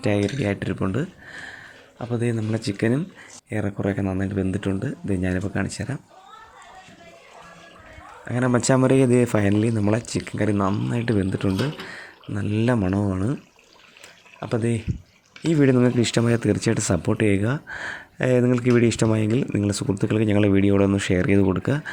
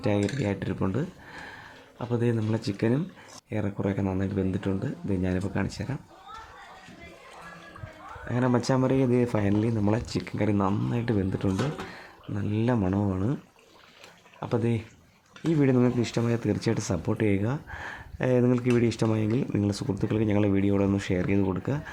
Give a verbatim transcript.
Ready ആയിട്ടിരിപ്പുണ്ട്. അപ്പോൾ ഇത് നമ്മളെ ചിക്കനും ഏറെക്കുറെയൊക്കെ നന്നായിട്ട് വെന്തിട്ടുണ്ട്. ഇത് ഞാനിപ്പോൾ കാണിച്ചു തരാം. അങ്ങനെ മച്ചാമറി ഇത് ഫൈനലി നമ്മളെ ചിക്കൻ കറി നന്നായിട്ട് വെന്തിട്ടുണ്ട്, നല്ല മണവുമാണ്. അപ്പോൾ ഇത് ഈ വീഡിയോ നിങ്ങൾക്ക് ഇഷ്ടമായാൽ തീർച്ചയായിട്ടും സപ്പോർട്ട് ചെയ്യുക. നിങ്ങൾക്ക് ഈ വീഡിയോ ഇഷ്ടമായെങ്കിൽ നിങ്ങളുടെ സുഹൃത്തുക്കൾക്ക് ഞങ്ങളുടെ വീഡിയോയോടെ ഒന്ന് ഷെയർ ചെയ്ത് കൊടുക്കുക.